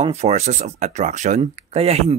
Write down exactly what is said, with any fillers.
ang forces of attraction, kaya hindi